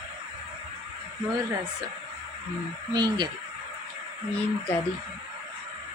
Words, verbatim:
മോര് രസം, മീൻ കറി, മീൻ കറി